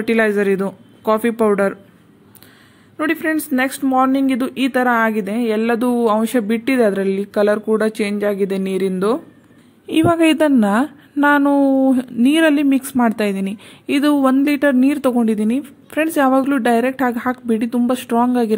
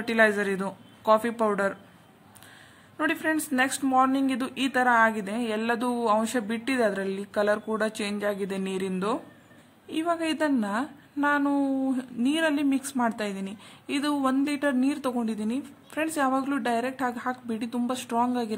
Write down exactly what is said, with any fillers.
Fertiliser ಇದು coffee powder ನೋಡಿ friends. Next morning ಇದು ಈ ತರ ಆಗಿದೆ, ಎಲ್ಲದೂ ಅಂಶ ಬಿಟ್ಟಿದೆ, ಅದರಲ್ಲಿ ಕಲರ್ ಕೂಡ ಚೇಂಜ್ ಆಗಿದೆ ನೀರಿಂದು. ಇವಾಗ ಇದನ್ನ ನಾನು ನೀರಲ್ಲಿ ಮಿಕ್ಸ್ ಮಾಡ್ತಾ ಇದ್ದೀನಿ. ಇದು ಒಂದು ಲೀಟರ್ ನೀರು ತಗೊಂಡಿದ್ದೀನಿ ಫ್ರೆಂಡ್ಸ್. ಯಾವಾಗಲೂ ಡೈರೆಕ್ಟ್ ಆಗಿ ಹಾಕಿಬಿಡಿ, ತುಂಬ ಸ್ಟ್ರಾಂಗ್ ಆಗಿರುತ್ತೆ.